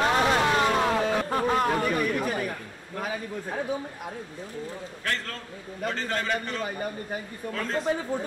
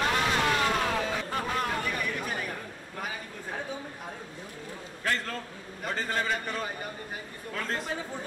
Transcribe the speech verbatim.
अरे दो मिनट, अरे गाइस लो बर्थडे सेलिब्रेट करो। Thank you so much.